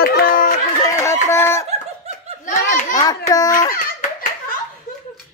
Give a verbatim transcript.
Hatra, aku saya Hatra. Ada.